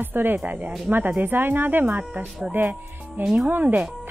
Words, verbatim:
ラストレーターであり、またデザイナーでもあった人で、日本で